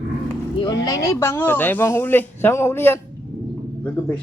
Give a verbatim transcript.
I-online ay bango. Tayo bang huli? Saan mo huli yan? Gagabi.